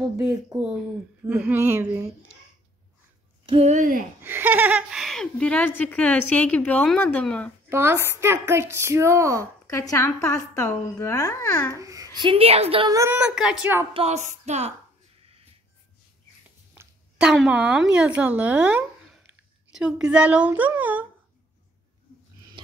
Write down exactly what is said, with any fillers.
Bebek oldu. Evet. Böyle. Birazcık şey gibi olmadı mı? Pasta kaçıyor. Kaçan pasta oldu ha. Şimdi yazalım mı kaçan pasta? Tamam yazalım. Çok güzel oldu mu?